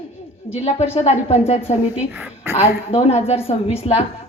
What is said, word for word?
जिल्हा परिषद आणि पंचायत समिती आज दोन हजार सव्वीसला